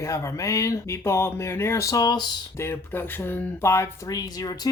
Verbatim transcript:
We have our main meatball marinara sauce. Date of production five three zero two.